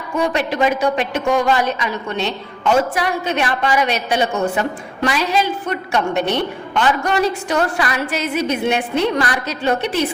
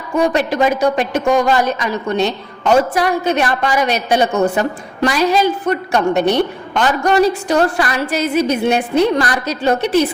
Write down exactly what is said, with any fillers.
తక్కువ పెట్టుబడితో పెట్టుకోవాలి అనుకునే ఔత్సాహిక వ్యాపారవేత్తల కోసం my health food company organic store franchise business ని మార్కెట్లోకి తీసుకు